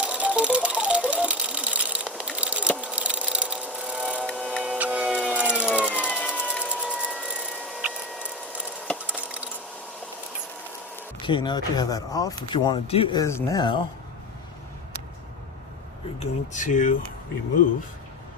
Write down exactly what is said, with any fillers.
Okay, now that you have that off, what you want to do is now you're going to remove